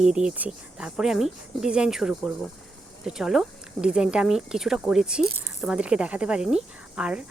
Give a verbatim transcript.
দিয়ে দিয়েছি। তারপরে আমি ডিজাইন শুরু করব। তো চলো, ডিজাইনটা আমি কিছুটা করেছি, তোমাদেরকে দেখাতে পারিনি। আর